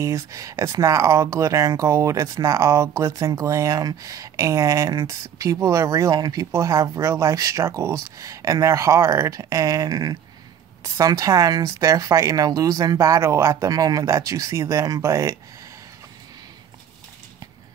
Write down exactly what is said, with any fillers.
It's not all glitter and gold. It's not all glitz and glam. And people are real, and people have real life struggles, and they're hard. And sometimes they're fighting a losing battle at the moment that you see them, but